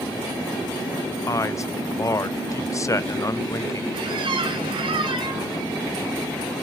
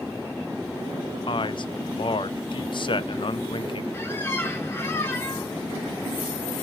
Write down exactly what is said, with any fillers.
Eyes large, deep-set, and unblinking.